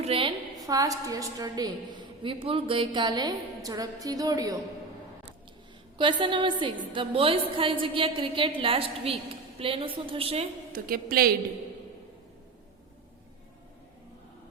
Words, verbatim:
ran fast yesterday. વિપુલ ગઈકાલે ઝડપથી દોડ્યો. Question number six. The boys ખાલી જગ્યા ક્રિકેટ લાસ્ટ વીક. પ્લે નું શું થશે? તો કે પ્લેડ.